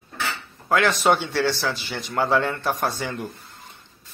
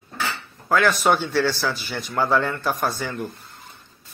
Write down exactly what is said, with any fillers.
Olha só que interessante, gente. Madalena está fazendo